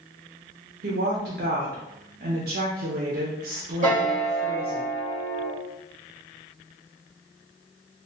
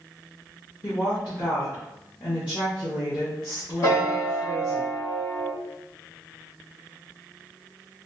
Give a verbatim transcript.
He walked about and ejaculated splendid phrasing.